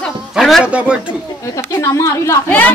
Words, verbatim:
Ai, tá bom, tu. Eu tô aqui na Marilá.